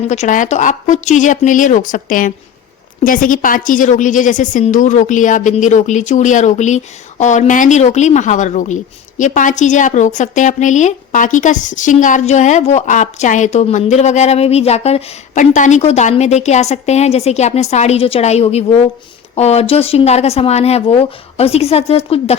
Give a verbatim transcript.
को चढ़ाया, तो आप कुछ चीज़ें अपने लिए रोक सकते हैं। जैसे कि पांच चीज़ें रोक लीजिए, जैसे सिंदूर रोक लिया, बिंदी रोक ली, चूड़ियाँ रोक ली और मेहंदी रोक ली, महावर रोक ली। ये पांच चीज़ें आप रोक सकते हैं अपने लिए। बाकी का श्रृंगार जो है वो आप चाहे तो मंदिर वगैरह में भी जाकर पंडितानी को दान में दे के आ सकते हैं, जैसे कि आपने साड़ी जो चढ़ाई होगी वो, और जो श्रृंगार का सामान है वो, और उसी के साथ साथ कुछ